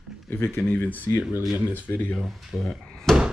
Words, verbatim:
if it can even see it really in this video, but